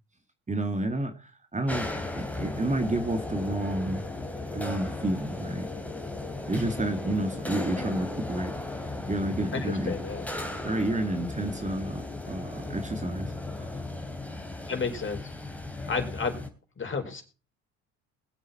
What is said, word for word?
You know, and I, I don't. It, it might give off the wrong, wrong feeling, right? It's just that you know you're, you're trying to recuperate. You're like in, I you're in, understand. right. You're in an intense uh, uh, exercise. That makes sense. I I I'm